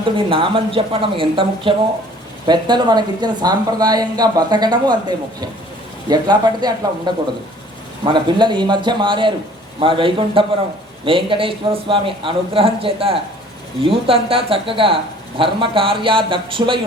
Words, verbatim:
భగవంతుని నామం చెప్పడం ఎంత ముఖ్యమో పెద్దలు మనకిచ్చిన సాంప్రదాయంగా బతకడము అంతే ముఖ్యం. ఎట్లా పడితే అట్లా ఉండకూడదు. మన పిల్లలు ఈ మధ్య మారారు. మా వైకుంఠపురం వెంకటేశ్వర స్వామి అనుగ్రహం చేత యూత్ అంతా చక్కగా ధర్మ కార్యాదక్షులై